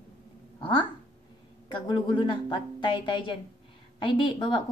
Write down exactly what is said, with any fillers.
Ha? Kagulo-gulo na. Patay tayo dyan. Ay, hindi. Baba ko